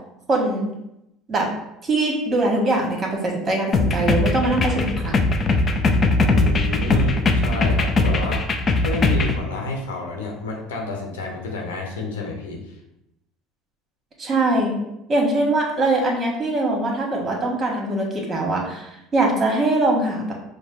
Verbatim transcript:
คนแบบที่ดูแลทุกอย่างในการตัดสินใจการตัดสินใจเลยไม่ต้องมานั่งประชุมค่ะใช่แต่ว่าเมื่อมีคนมาให้เขาแล้วเนี่ยมันการตัดสินใจมันก็จะง่ายขึ้นใช่ไหมพี่ใช่อย่างเช่นว่าเลยอันเนี้ยพี่เลยมองว่าถ้าเกิดว่าต้องการทำธุรกิจแล้วอะอยากจะให้ลองหาแบบ